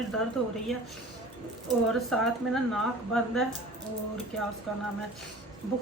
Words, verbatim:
दर्द हो रही है और साथ में ना नाक बंद है और क्या उसका नाम है